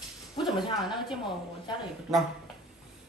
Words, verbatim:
不怎么香，那个芥末我加了也不多。那